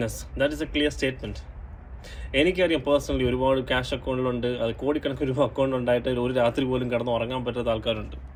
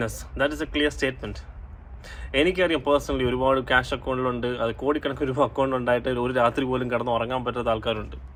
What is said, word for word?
That is a clear statement. എനിക്കറിയാം personally ഒരുപാട് cash അക്കൗണ്ടിലുണ്ട്, അത് കോടിക്കണക്കിന് രൂപ അക്കൗണ്ട് ഉണ്ടായിട്ട് ഒരു രാത്രി പോലും കിടന്ന് ഉറങ്ങാൻ പറ്റാത്ത ആൾക്കാരുണ്ട്.